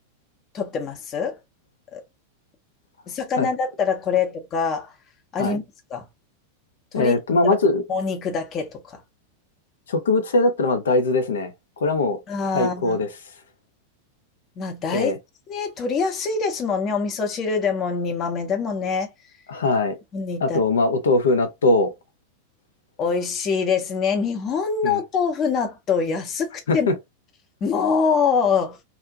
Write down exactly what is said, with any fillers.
取ってます？はい。魚だったらこれとかありまはい。すか？鶏だっえっと、まあ、たらまず、もも肉だけとか。植物性だったら、ま、大豆ですね。これはもう最高ああ。です。ま、大豆でね、取りやすいですもんね、お味噌汁でも煮豆でもね。はい。煮たあと、ま、お豆腐、納豆。美味しいですね。日本のおうん。豆腐、納豆安くてもう